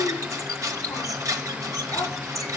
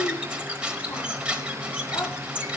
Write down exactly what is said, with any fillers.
(no speech)